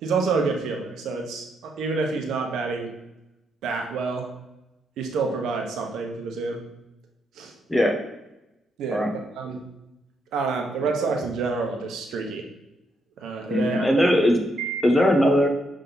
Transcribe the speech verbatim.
he's also a good fielder. So it's even if he's not batting that well, he still provides something to the team. Yeah. Yeah. Right. Um, I don't know. The Red Sox in general are just streaky. Uh, mm-hmm. And there is, is there another